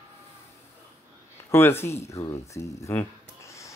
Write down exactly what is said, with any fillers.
Who is he? Who is he? Hmm.